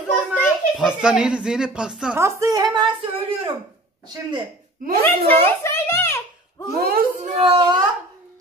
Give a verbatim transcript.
Pasta neydi Zeynep, pasta? Pastayı hemen söylüyorum. Şimdi muzlu. Evet söyle söyle. Muzlu